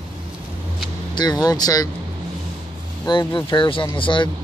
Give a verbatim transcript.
They have roadside road repairs on the side.